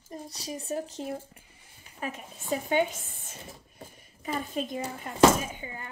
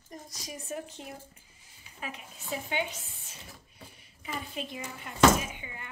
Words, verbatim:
She's so cute. Okay, so first, gotta figure out how to get her out.